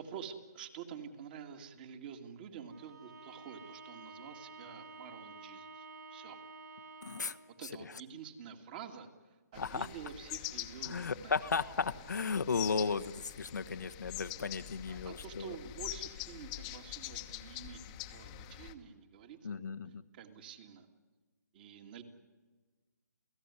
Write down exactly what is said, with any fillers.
Вопрос, что там не понравилось религиозным людям? Ответ был плохой, то, что он назвал себя Marvel Jesus. Всё. Вот это вот Серьезно? единственная фраза обидела всех религиозных фанатиков. Лол, вот это смешно, конечно, я даже понятия не имел, А то, что что больше в фильме как бы особо это не имеет никакого значения, не говорится Мгм, мгм. как бы сильно. И наль